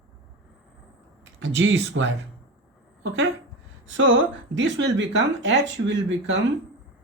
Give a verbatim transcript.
g square. Okay, so this will become, h will become